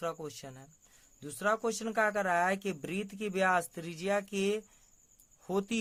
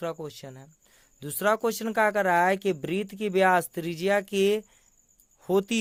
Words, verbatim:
दूसरा क्वेश्चन है। दूसरा क्वेश्चन क्या कर रहा है कि वृत्त की व्यास त्रिज्या की होती